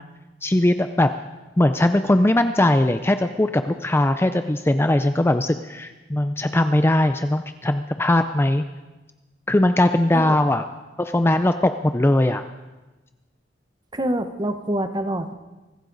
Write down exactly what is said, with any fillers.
ชีวิตแบบเหมือนฉันเป็นคนไม่มั่นใจเลยแค่จะพูดกับลูกค้าแค่จะพรีเซนต์อะไรฉันก็แบบรู้สึกมันฉันทำไม่ได้ฉันต้องฉันจะพลาดไหมคือมันกลายเป็นดาวอ่ะเปอร์ฟอร์แมนซ์เราตกหมดเลยอ่ะคือเรากลัวตลอด